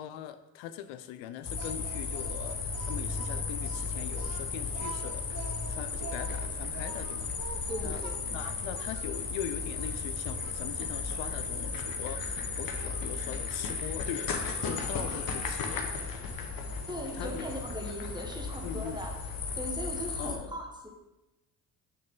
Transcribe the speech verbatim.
呃，它这个是原来是根据就它美食家是根据之前有说电视剧是翻就改改翻拍的，对吗？对对对。那那它有又有点类似于像咱们经常刷的这种主播博主，比如说吃播，对，就是到处去吃。对，有点那个意思，是差不多的。对，所以我就很好奇。